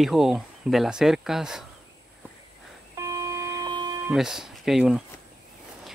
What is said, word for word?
Hijo de las cercas. ¿Ves? Aquí hay uno.